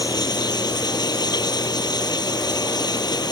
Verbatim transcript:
(no speech)